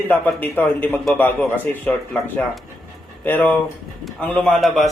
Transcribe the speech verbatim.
Dapat dito hindi magbabago kasi short lang siya. Pero ang lumalabas